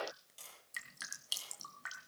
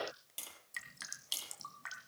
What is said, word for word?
(no speech)